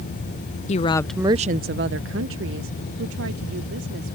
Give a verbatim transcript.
He robbed merchants of other countries who tried to do business